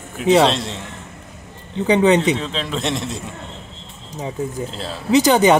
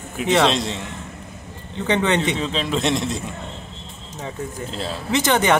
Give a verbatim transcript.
criticizing. Yeah. You can do anything. You, you can do anything. That is it. Yeah. Which are the other